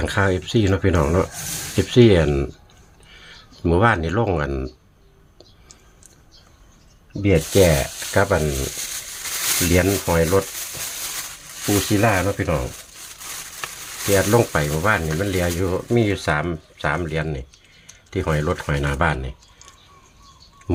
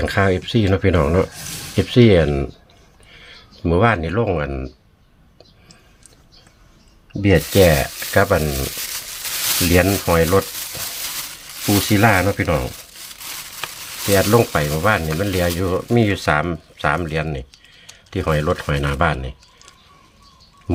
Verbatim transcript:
ข้าวเอฟซีเนาะพี่น้องเนาะเอฟซีอันเมื่อวานนี่ลงอันเบียดแก่กับอันเหรียญหอยรถปูศิลาเนาะพี่น้องเบียดลงไปเมื่อวานนี่มันเหลืออยู่มีอยู่สามสามเหรียญนี่ที่หอยรถหอยหน้าบ้านนี่